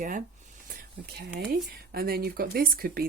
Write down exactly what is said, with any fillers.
Yeah, okay, and then you've got this could be